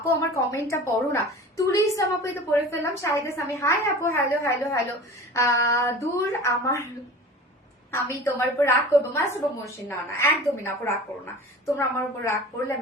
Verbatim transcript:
আপু আমার কমেন্টটা পড়ো না। তুলি ইসলাম আপু তো পড়ে ফেললাম। শাহিদা সামি হাই আপু, হ্যালো হ্যালো হ্যালো। দূর আমার, আমি তোমার উপর রাগ করবো মাসুবা মহসিন, না না একদমই না আপু, রাগ করো না। তোমরা আমার উপর রাগ করলে